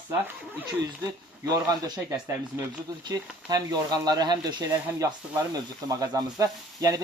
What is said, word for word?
iki yüzlü yorğan döşək dəstələrimiz mövcuddur ki, həm yorğanları, həm döşəkləri, həm yastıqları mövcuddur mağazamızda. Yəni